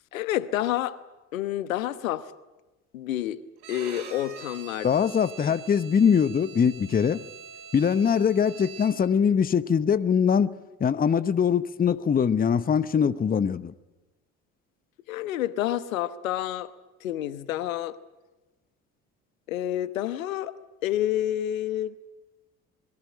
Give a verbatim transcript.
Evet, daha, ımm, daha saf bir, eee, ortam vardı. Daha saftı. Herkes bilmiyordu bir, bir kere. Bilenler de gerçekten samimi bir şekilde bundan yani amacı doğrultusunda kullanıyordu. Yani functional kullanıyordu. Yani, evet, daha saf, daha temiz, daha, eee, daha, eee